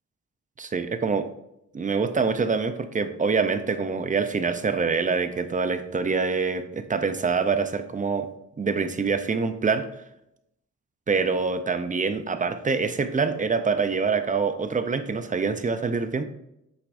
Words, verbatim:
Sí, es como, me gusta mucho también porque obviamente como ya al final se revela de que toda la historia es- está pensada para ser como de principio a fin un plan, pero también aparte ese plan era para llevar a cabo otro plan que no sabían si iba a salir bien.